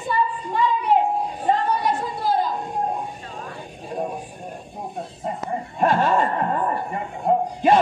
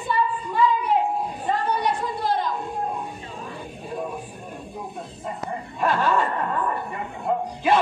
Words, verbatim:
क्या